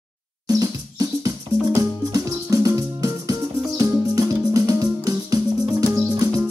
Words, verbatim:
(no speech)